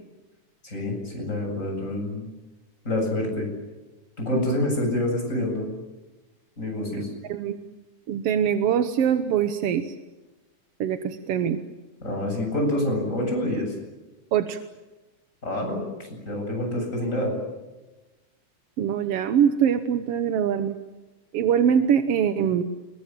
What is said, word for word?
Sí, sí, la verdad, yo la suerte. ¿Tú cuántos semestres llevas estudiando negocios? De negocios voy seis, ya casi termino. Ah, sí, ¿cuántos son? ¿Ocho o diez? Ocho. Ah, no, pues ya no te faltas casi nada. No, ya estoy a punto de graduarme. Igualmente, em,